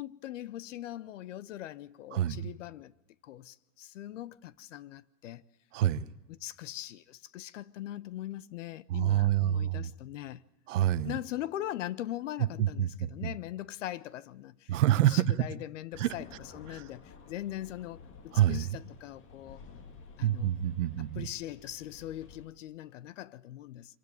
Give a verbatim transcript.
ほんとに星がもう夜空にこうはい。散りばめて、こう、すすごくたくさんあって、はい。美しい美しかったなと思いますね。ああ、い今や、思い出すとね。はい。なその頃は何とも思わなかったんですけどね。めんどくさいとかそんな、あの、宿題でめんどくさいとかそんなんで、全然その美しはい。さとかをこう、ふんふんあの、ふんふんふんふん。アプリシエイトするそういう気持ちなんかなかったと思うんです。